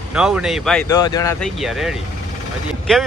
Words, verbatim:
નવ નહીં ભાઈ, દસ જણા થઈ ગયા રેડી. હજી કેવી